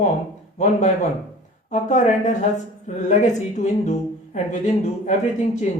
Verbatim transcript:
form one by one. Akka Randall has legacy to Hindu, and with Hindu everything changes.